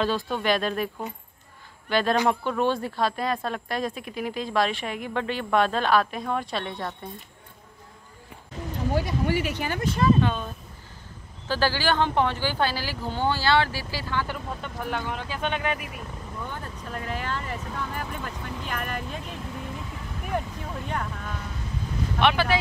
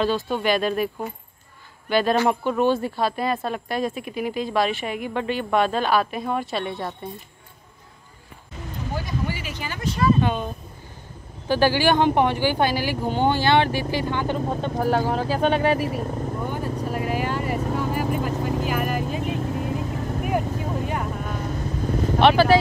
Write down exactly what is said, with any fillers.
और दोस्तों वेदर देखो, वेदर हम आपको रोज़ दिखाते हैं, ऐसा लगता है जैसे कितनी तेज़ बारिश आएगी, बट ये बादल आते हैं और चले जाते हैं। देखिए ना और तो दगड़ियों हम पहुंच गई फाइनली घूमो यहाँ, और दीदी हाँ तो बहुत तो बहुत लगा रहा। कैसा लग रहा है दीदी? बहुत अच्छा लग रहा है यार, ऐसे तो हमें अपने बचपन की याद आ रही है कि ग्रीनरी कितनी अच्छी हो रही है। हाँ और पता है